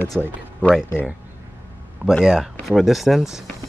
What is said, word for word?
It's like right there. But yeah, from a distance,